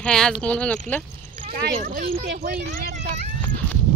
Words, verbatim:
आहे आज म्हणून आपलं काय होईल ते होईल एकदा